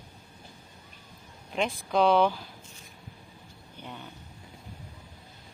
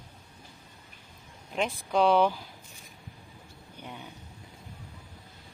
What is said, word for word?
Presko. Yan.